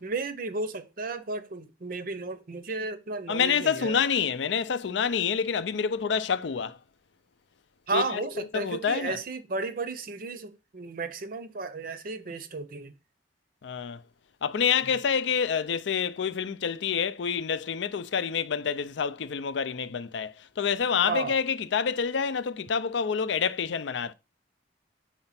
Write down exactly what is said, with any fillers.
मे भी हो सकता है बट मे बी नॉट, मुझे इतना हाँ, मैंने ऐसा सुना नहीं है मैंने ऐसा सुना नहीं है लेकिन अभी मेरे को थोड़ा शक हुआ। हाँ हो सकता है क्योंकि ऐसी बड़ी बड़ी सीरीज मैक्सिमम ऐसे ही बेस्ड होती है। हाँ, अपने यहाँ कैसा है कि जैसे कोई फिल्म चलती है कोई इंडस्ट्री में तो उसका रीमेक बनता है, जैसे साउथ की फिल्मों का रीमेक बनता है, तो वैसे वहाँ पे क्या है कि किताबें चल जाए ना तो किताबों का वो लोग एडेप्टेशन बनाते।